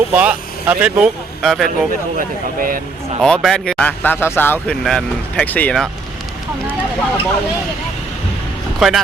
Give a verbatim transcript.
บอเฟซบุ๊กเออเฟซบุ๊กแบนอ๋อแบนคือตามสาวๆขึ้นแท็กซี่เนาะค่อยนั่ง